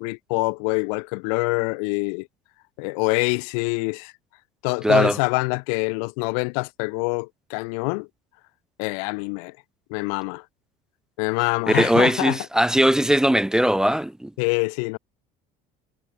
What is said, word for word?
Britpop, güey, igual que Blur y eh, Oasis, to claro. toda esa banda que en los noventas pegó cañón, eh, a mí me, me mama. Me mama. Eh, Oasis, ah sí, Oasis es noventero, ¿va? Sí, sí, no.